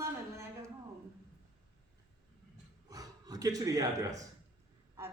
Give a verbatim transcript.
When I go home. I'll get you the address.